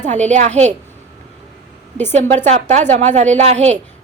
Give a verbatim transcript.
झालेले आहे. डिसेंबरचा हप्ता जमा झालेला आहे.